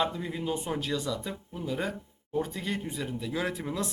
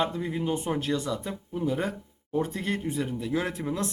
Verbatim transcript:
farklı bir Windows on cihazı atıp bunları FortiGate üzerinde yönetimi nasıl